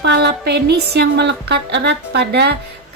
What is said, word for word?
kepala penis yang melekat erat pada